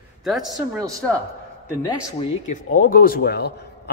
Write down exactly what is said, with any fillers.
That's some real stuff. The next week, if all goes well,